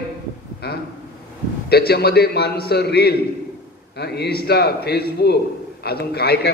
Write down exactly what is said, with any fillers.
त्याच्यामध्ये माणसं reel, Insta, Facebook, अजून काय काय